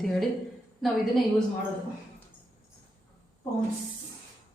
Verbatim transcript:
ಹೇಳಿ ನಾವು ಇದನ್ನೇ ಯೂಸ್ ಮಾಡೋದು. ಪಾಂಡ್ಸ್